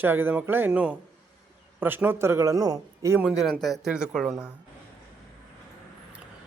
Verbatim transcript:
ಆಗಿದೆ ಮಕ್ಕಳೇ. ಇನ್ನು ಪ್ರಶ್ನೋತ್ತರಗಳನ್ನು ಈ ಮುಂದಿನಂತೆ ತಿಳಿದುಕೊಳ್ಳೋಣ.